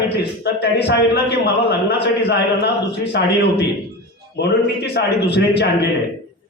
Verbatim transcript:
तर त्यांनी सांगितलं की मला लग्नासाठी जायला ना दुसरी साडी नव्हती, म्हणून मी ती साडी दुसऱ्यांची आणलेली आहे.